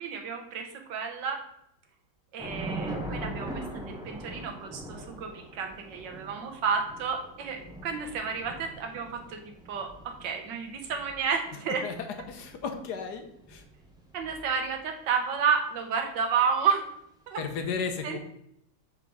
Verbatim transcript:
Quindi abbiamo preso quella e poi ne abbiamo messa nel pentolino con sto sugo piccante che gli avevamo fatto, e quando siamo arrivati abbiamo fatto tipo ok, non gli diciamo niente. Ok. Quando siamo arrivati a tavola lo guardavamo per vedere se